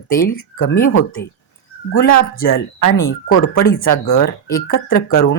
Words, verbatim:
तेल कमी होते. गुलाबजल आणि कोरपडीचा गर एकत्र करून